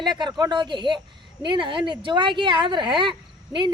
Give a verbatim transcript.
ಇಲ್ಲೇ ಕರ್ಕೊಂಡು ಹೋಗಿ ನೀನು ನಿಜವಾಗಿ ಆದ್ರೆ ನೀನು